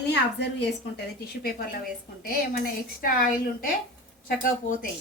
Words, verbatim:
Observe చేసుకుంటుంది tissue పేపర్లో వేసుకుంటే ఏమైనా ఎక్స్ట్రా ఆయిల్ ఉంటే చక్కగా పోతాయి.